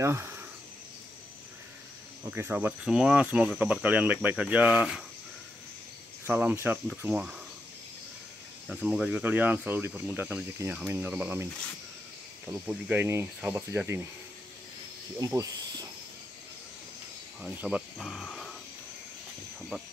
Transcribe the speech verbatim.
Ya. Oke sahabatku semua, semoga kabar kalian baik-baik aja. Salam sehat untuk semua. Dan semoga juga kalian selalu dipermudahkan rezekinya. Amin ya rabbal alamin. Tak lupa juga ini sahabat sejati nih, si Empus. Nah, ini sahabat, ini sahabat